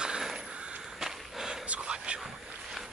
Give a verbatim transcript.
Сховай, пішов.